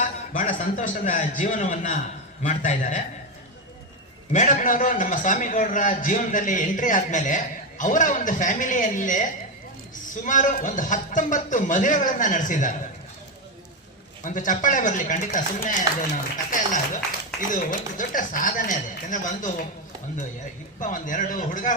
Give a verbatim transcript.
ಬಹಳ ಸಂತೋಷದ ಜೀವನವನ್ನ ಮಾಡ್ತಾ ಇದ್ದಾರೆ. ಮೇಡಮ್ನವರು ನಮ್ಮ ಸ್ವಾಮಿಗೌಡರ ಜೀವನದಲ್ಲಿ ಎಂಟ್ರಿ ಆದ್ಮೇಲೆ ಅವರ ಒಂದು ಫ್ಯಾಮಿಲಿಯಲ್ಲಿ ಸುಮಾರು ಒಂದು ಹತ್ತೊಂಬತ್ತು ಮದುವೆಗಳನ್ನ ನಡೆಸಿದ್ದಾರೆ. ಒಂದು ಚಪ್ಪಾಳೆ ಬರಲಿ ಖಂಡಿತ, ಸುಮ್ಮನೆ ಅದೇನು ಕಥೆ ಅಲ್ಲ ಅದು, ಇದು ಒಂದು ದೊಡ್ಡ ಸಾಧನೆ. ಅದೇ ಯಾಕಂದ್ರೆ ಒಂದು ಒಂದು ಇಪ್ಪ ಒಂದೆರಡು ಹುಡುಗ